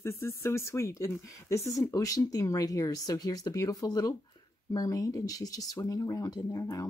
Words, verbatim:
This is so sweet. And this is an ocean theme right here. So here's the beautiful little mermaid, and she's just swimming around in there now.